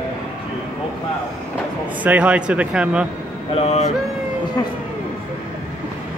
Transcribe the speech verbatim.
Say hi to the camera. Hello.